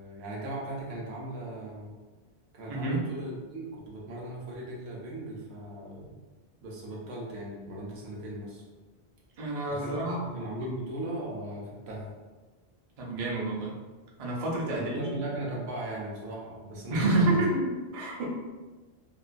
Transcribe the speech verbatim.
يعني الجامعة بتاعتي كانت عاملة كانت عاملة مهم. بطولة بينج، كنت بتمرن أنا فريق دجلة بينج ف بس بطلت يعني، اتمرنت سنتين بس. انا بس الصراحة لما كانوا عاملين بطولة خدتها. طب جامد والله. انا في فترة البطولة اعدادي. كلها كانت أربعة يعني بصراحة، بس ما خدتش حاجة.